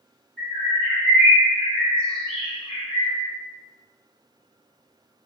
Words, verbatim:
(no speech)